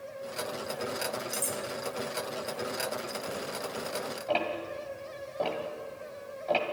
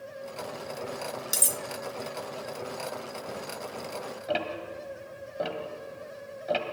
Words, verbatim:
(no speech)